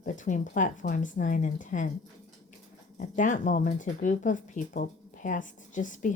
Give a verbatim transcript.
between platforms nine and ten. At that moment, a group of people passed just behind